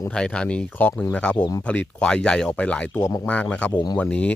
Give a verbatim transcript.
อุทัยธานีคอกหนึ่งนะครับผมผลิตควายใหญ่ออกไปหลายตัวมากๆนะครับผมวันนี้